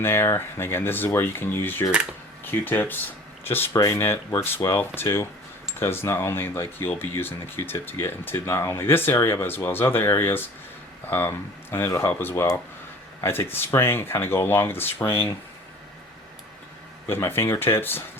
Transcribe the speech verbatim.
there. And again, this is where you can use your Q-tips. Just spraying it works well too, because not only like you'll be using the Q-tip to get into not only this area but as well as other areas, um, and it'll help as well. I take the spring and kind of go along with the spring with my fingertips